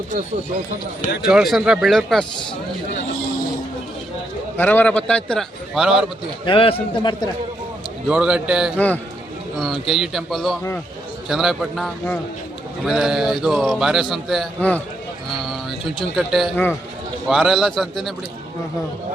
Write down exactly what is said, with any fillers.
ಚೋಳಸಂದ್ರ Bellur cross ವಾರ ವಾರ ಬರ್ತಾ ಇರ್ತೀರ? ವಾರ ವಾರ ಬರ್ತೀವಿ. ಯಾವ್ಯಾವ ಸಂತೆ ಮಾಡ್ತೀರಾ? ಜೋಡಗಟ್ಟೆ, ಕೆ ಜಿ ಟೆಂಪಲ್ಲು, ಚಂದ್ರಾಯಪಟ್ಟಣ, ಆಮೇಲೆ ಇದು ಬಾರೆ ಸಂತೆ, ಚುಂಚುಂಕಟ್ಟೆ, ವಾರ ಎಲ್ಲ ಸಂತೆನೇ ಬಿಡಿ.